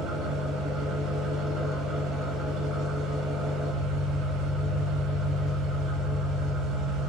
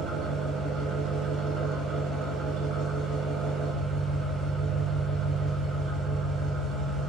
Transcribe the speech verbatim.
(no speech)